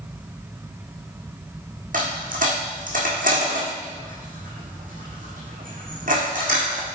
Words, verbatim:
(no speech)